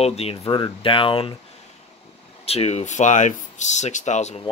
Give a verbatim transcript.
the inverter down to five, six thousand watts.